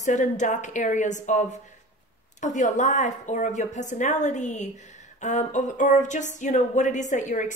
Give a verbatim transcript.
certain dark areas of of your life or of your personality, um, or, or of just, you know, what it is that you're